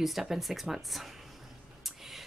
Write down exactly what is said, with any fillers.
used up in six months.